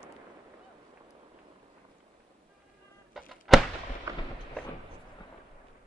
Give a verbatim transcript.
(no speech)